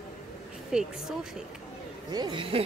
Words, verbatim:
Fake, so fake.